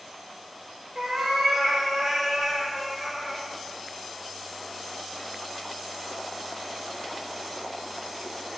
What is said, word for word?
(no speech)